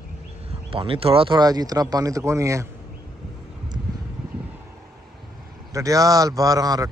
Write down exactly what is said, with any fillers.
पानी थोड़ा थोड़ा है जी, इतना पानी तो कोई नहीं है। डडियाल बारह